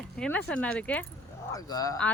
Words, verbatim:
என்ன சொன்ன அதுக்கு?